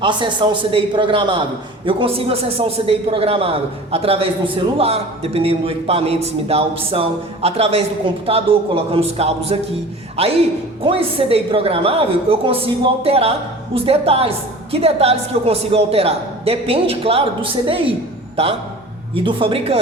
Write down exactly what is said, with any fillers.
acessar um C D I programável? Eu consigo acessar um C D I programável através do celular, dependendo do equipamento, se me dá a opção, através do computador, colocando os cabos aqui. Aí, com esse C D I programável, eu consigo alterar os detalhes. Que detalhes que eu consigo alterar? Depende, claro, do C D I, tá? E do fabricante.